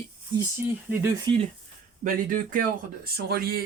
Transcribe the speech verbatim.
Ici, les deux fils, ben, les deux cordes sont reliées